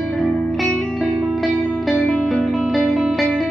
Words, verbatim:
(no speech)